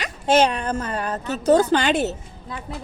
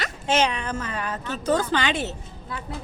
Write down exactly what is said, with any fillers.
ಏ ಕೇಕ್ ತೋರ್ಸ್ ಮಾಡಿ